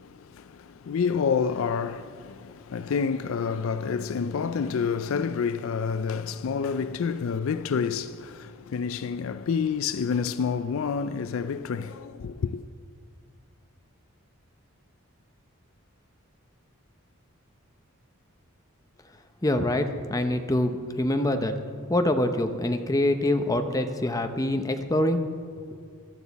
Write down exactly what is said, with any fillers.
We all are, I think, uh, but it's important to celebrate uh, the smaller victor- uh, victories. Finishing a piece, even a small one, is a victory. You're right, I need to remember that. What about you? Any creative outlets you have been exploring?